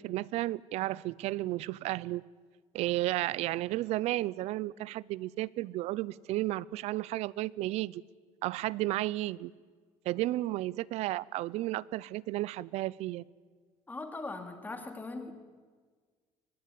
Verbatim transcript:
مثلا يعرف يكلم ويشوف أهله. إيه، يعني غير زمان زمان لما كان حد بيسافر بيقعدوا بالسنين ما يعرفوش عنه حاجة لغاية ما يجي أو حد معاه يجي. فدي من مميزاتها أو دي من أكتر الحاجات اللي أنا حباها فيها. اه طبعا، ما انت عارفه كمان